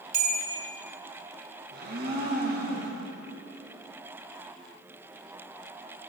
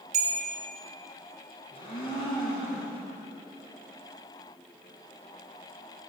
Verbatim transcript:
(no speech)